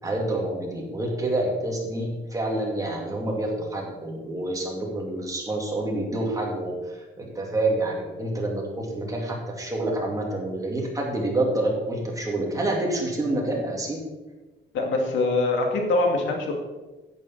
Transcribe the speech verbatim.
هنفضل موجودين. وغير كده الناس دي فعلا يعني هم بياخدوا حقهم، وصندوق الاستثمار السعودي بيديهم حقهم. انت فاهم؟ يعني انت لما تكون في مكان حتى في شغلك عامه ولقيت حد بيقدرك وانت في شغلك، هل هتمشي وتسيب المكان؟ اسيب. لا بس آه، اكيد طبعا مش همشي